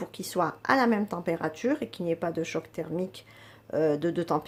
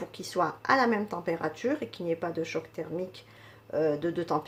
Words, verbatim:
pour qu'il soit à la même température et qu'il n'y ait pas de choc thermique euh, de deux températures.